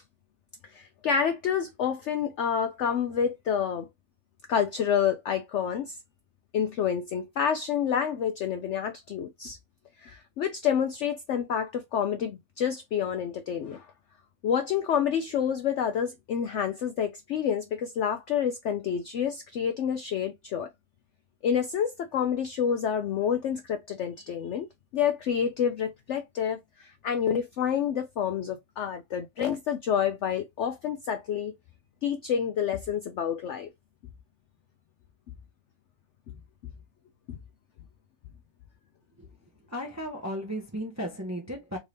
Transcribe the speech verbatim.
Characters often uh, come with uh, cultural icons influencing fashion, language, and even attitudes, which demonstrates the impact of comedy just beyond entertainment. Watching comedy shows with others enhances the experience because laughter is contagious, creating a shared joy. In essence, the comedy shows are more than scripted entertainment. They are creative, reflective, and unifying the forms of art that brings the joy while often subtly teaching the lessons about life. I have always been fascinated by